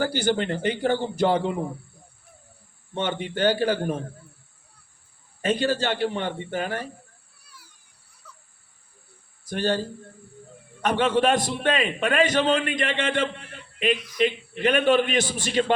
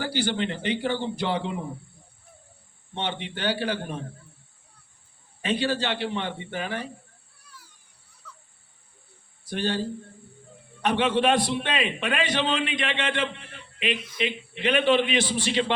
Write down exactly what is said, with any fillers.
की समझना अं कि जाके उन्होंने मार दी तै कि गुना है अं कि जाके मार दी तै ना समझ आ रही। आपका खुदा सुनते हैं। पता है शमौन ने क्या कहा जब एक एक गलत औरत यीशु मसीह के